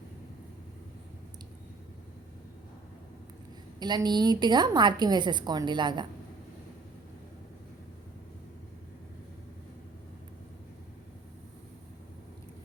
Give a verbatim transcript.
ఇలా నీట్గా మార్కింగ్ వేసేసుకోండి ఇలాగా.